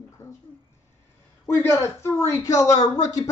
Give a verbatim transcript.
We've got a three-color rookie